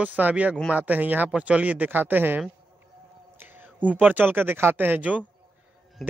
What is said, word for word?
साविया घुमाते हैं। यहाँ पर चलिए दिखाते हैं, ऊपर चल कर दिखाते हैं जो